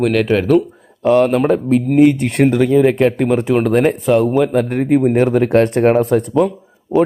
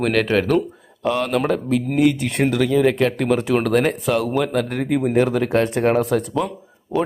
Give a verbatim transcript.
മുന്നേറ്റമായിരുന്നു. നമ്മുടെ ബിന്നി, ജിഷിൻ തുടങ്ങിയവരെയൊക്കെ അട്ടിമറിച്ചുകൊണ്ട് തന്നെ സൗമാൻ നല്ല രീതിയിൽ മുന്നേറുന്നൊരു കാഴ്ച കാണാൻ സാധിച്ചപ്പോൾ